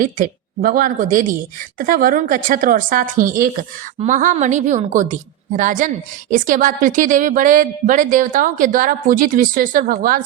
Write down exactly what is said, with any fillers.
थे, भगवान को दे दिए तथा वरुण का छत्र और साथ ही एक महामणि भी उनको दी। राजन, इसके बाद पृथ्वी देवी बड़े बड़े देवताओं के द्वारा पूजित विश्वेश्वर भगवान